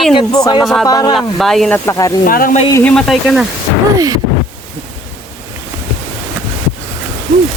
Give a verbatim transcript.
Sa mahabang lakbayin at lakarin. Parang may himatay ka na. Ay.